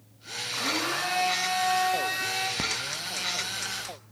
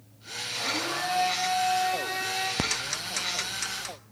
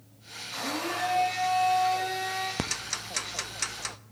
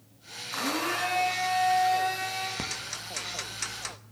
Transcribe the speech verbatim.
(no speech)